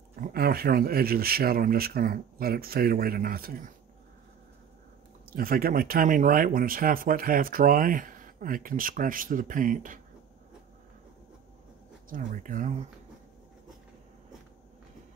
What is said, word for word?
Out here on the edge of the shadow, I'm just going to let it fade away to nothing. If I get my timing right, when it's half wet, half dry, I can scratch through the paint. There we go.